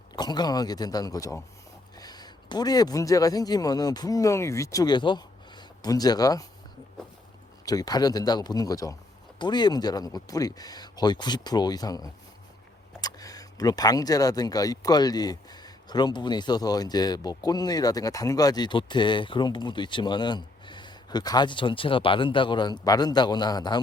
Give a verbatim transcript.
건강하게 된다는 거죠. 뿌리에 문제가 생기면은 분명히 위쪽에서 문제가 저기 발현된다고 보는 거죠. 뿌리의 문제라는 거, 뿌리 거의 구십 퍼센트 이상은. 물론 방제라든가 잎 관리 그런 부분에 있어서 이제 뭐 꽃잎이라든가 단가지 도태 그런 부분도 있지만은 그 가지 전체가 마른다거나 마른다거나 나무